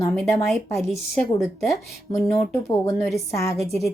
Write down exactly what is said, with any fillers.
അമിതമായി പലിശ കൊടുത്ത് മുന്നോട്ട് പോകുന്ന ഒരു സാഹചര്യത്തിൽ